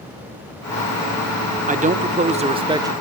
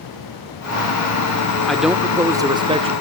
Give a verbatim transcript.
I don't propose to respect you.